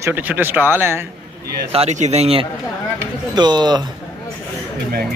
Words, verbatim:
छोटे छोटे स्टॉल हैं, सारी चीज़ें ही हैं। तो